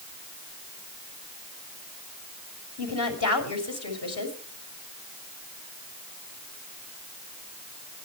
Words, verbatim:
You cannot doubt your sister's wishes.